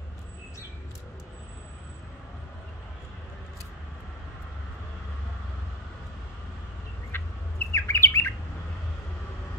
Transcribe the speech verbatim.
(no speech)